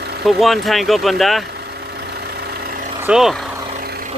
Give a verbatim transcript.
Put one tank up on that. So